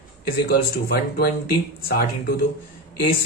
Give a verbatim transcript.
is equals to one twenty, साठ into दो, ए